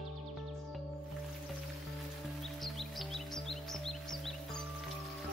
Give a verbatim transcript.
(no speech)